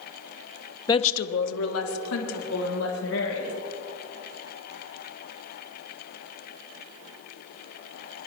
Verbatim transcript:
Vegetables were less plentiful and less varied.